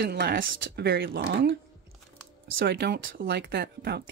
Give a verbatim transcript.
didn't last very long, so I don't like that about